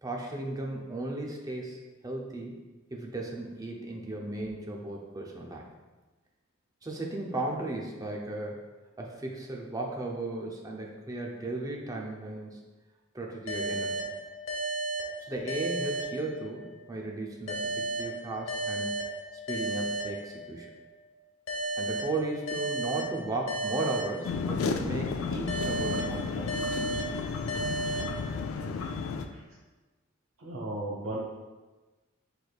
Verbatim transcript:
Partial income only stays healthy if it doesn't eat into your main job or personal life. So setting boundaries like a, a fixed work hours and a clear delivery timelines protect your energy. So the A I helps here too by reducing the repetitive tasks and speeding up the execution. And the goal is to not to work more hours, but to make each hour more productive. Uh, but